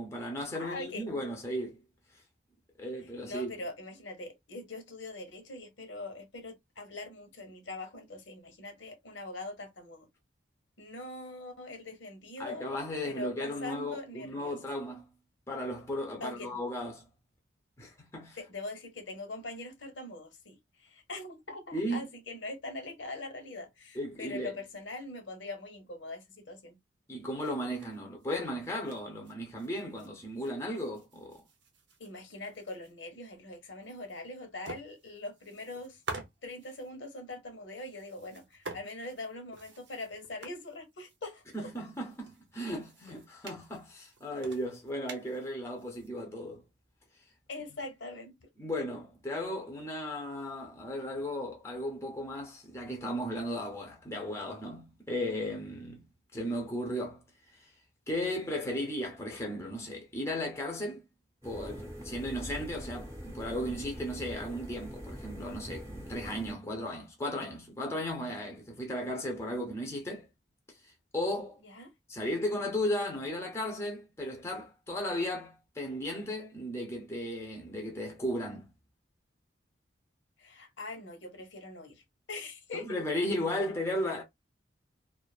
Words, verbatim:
Para no hacerme Ah, ok. y bueno, seguir. Eh, pero No, sí, pero imagínate, eh, yo estudio derecho y espero, espero hablar mucho en mi trabajo, entonces imagínate un abogado tartamudo. No el defendido, acabas de pero desbloquear un pasando nuevo, un nuevo nervios. trauma para los, pro- para los Aunque abogados. te- debo decir que tengo compañeros tartamudos, sí. ¿Y, Así que no es tan alejada la realidad. y, Pero en lo y- personal me pondría muy incómoda esa situación. y cómo lo manejan? ¿No? ¿Lo pueden manejar? ¿Lo, lo manejan bien cuando simulan algo? ¿O Imagínate con los nervios en los exámenes orales o tal, los primeros treinta segundos son tartamudeo y yo digo, bueno, al menos les da unos momentos para pensar bien su respuesta. Ay, Dios. Bueno, hay que verle el lado positivo a todo. Exactamente. Bueno, te hago una, a ver, algo, algo un poco más, ya que estábamos hablando de aboga- de abogados, ¿no? Eh, se me ocurrió, ¿qué preferirías, por ejemplo, no sé, ir a la cárcel por siendo inocente, o sea, por algo que hiciste, no sé, algún tiempo, por ejemplo, no sé, tres años, cuatro años, cuatro años, cuatro años eh, que te fuiste a la cárcel por algo que no hiciste, o ¿Ya? salirte con la tuya, no ir a la cárcel, pero estar toda la vida pendiente de que te, de que te descubran? Ah, no, yo prefiero no ir. ¿Tú preferís igual tenerla?